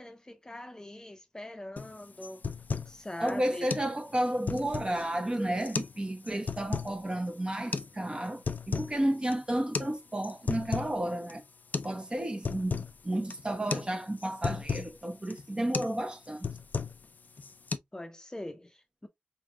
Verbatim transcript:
ficar ali esperando, sabe? Talvez seja por causa do horário, né, de pico, eles estavam cobrando mais caro e porque não tinha tanto transporte naquela hora, né? Pode ser isso. Muitos estavam já com passageiro, então por isso que demorou bastante. Pode ser.